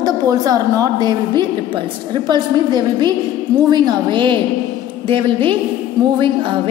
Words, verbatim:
the poles are not, they will be repulsed. Repulsed means they will be moving away. They will be moving away.